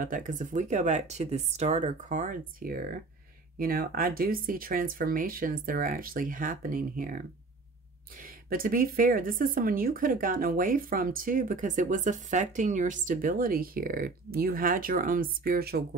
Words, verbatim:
that, because if we go back to the starter cards here, you know, I do see transformations that are actually happening here. But to be fair, this is someone you could have gotten away from too, because it was affecting your stability here. You had your own spiritual